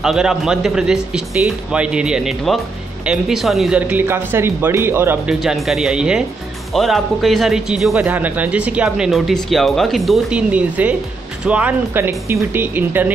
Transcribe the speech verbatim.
अगर आप Madhya Pradesh state wide area network M P स्वान user के लिए काफ़ी सारी बड़ी और अपडेट जानकारी आई है और आपको कई सारी चीज़ों का ध्यान रखना है। जैसे कि आपने नोटिस किया होगा कि दो तीन दिन से स्वान कनेक्टिविटी इंटरनेट